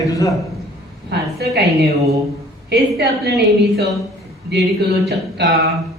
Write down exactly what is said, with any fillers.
तुझं फारसं काही नाही हो, हेच ते आपलं नेहमीच दीड किलो चक्का,